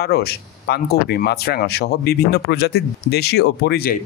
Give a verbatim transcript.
আরশ, পানকৌড়ি, মাছরাঙা সহ বিভিন্ন প্রজাতির দেশি ও পরিযায়ী